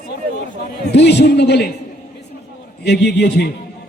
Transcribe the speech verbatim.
দুই শূন্য গোলে এগিয়ে গিয়েছে